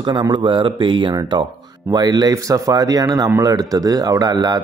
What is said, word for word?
ഒക്കെ നമ്മൾ വേറെ പേ ചെയ്യണം കേട്ടോ. Wild life സഫാരിയാണ് നമ്മളെടുത്തത്. അവിടെ അല്ലാത്ത